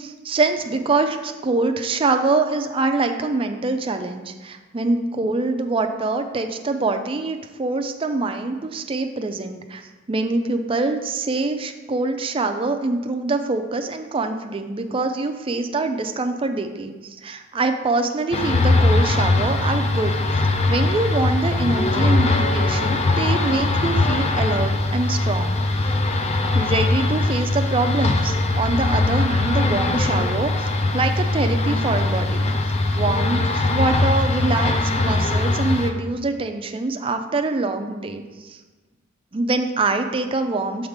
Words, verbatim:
Since because cold shower is are like a mental challenge. When cold water touch the body, it forces the mind to stay present. Many people say sh- cold shower improve the focus and confidence because you face the discomfort daily. I personally feel the cold shower are good. When you want the energy and motivation, they make you feel alert and strong, ready to face the problems. On the other hand, the warm shower, like a therapy for a body. Warm water relax muscles and reduce the tensions after a long day. When I take a warm